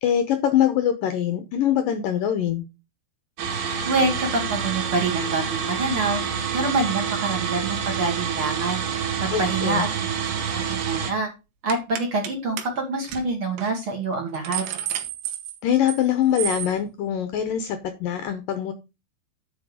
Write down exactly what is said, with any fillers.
Eh, kapag magulo pa rin, anong magandang gawin? Well, kapag magulo pa rin ang bagong pananaw, normal na makaramdam ng pag-alinlangan, magpahinga Okay. at mabuti muna, at balikan ito kapag mas malinaw na sa iyo ang lahat. Nahirapan akong malaman kung kailan sapat na ang pagmumura